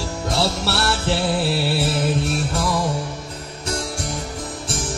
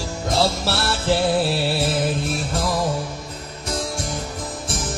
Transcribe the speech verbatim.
brought my daddy home.